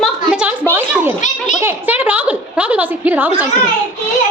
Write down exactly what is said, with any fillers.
The chance boys period. Okay, stand up, Rahul. Rahul was here. Rahul chance period.